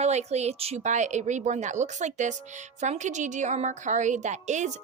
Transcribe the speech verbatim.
likely to buy a Reborn that looks like this from Kijiji or Mercari that is